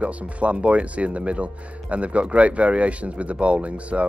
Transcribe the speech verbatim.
Got some flamboyancy in the middle, and they've got great variations with the bowling. So